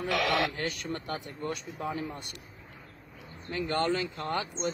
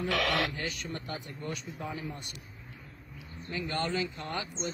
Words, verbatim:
Kanem heshim mit tatsächlich wo spielt Bahn im Massen. Mein Gaulen Kak